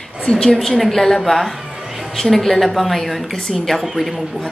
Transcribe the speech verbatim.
Si Jim siya naglalaba. Siya naglalaba ngayon kasi hindi ako pwede magbuhat